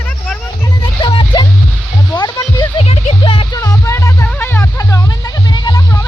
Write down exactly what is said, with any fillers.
পরবর্তীতে দেখতে পাচ্ছেন বর্ধমান মিউজিকের কিন্তু একজন অপারেটর দাদা ভাই অর্থাৎ রমেন দাকে পেয়ে গেলাম।